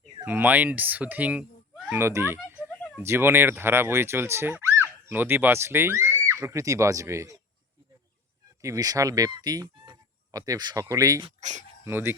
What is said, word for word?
Mind soothing নদী। জীবনের ধারা বয়ে চলছে, নদী বাঁচলেই প্রকৃতি বাঁচবে। কি বিশাল ব্যক্তি, অতএব সকলেই নদী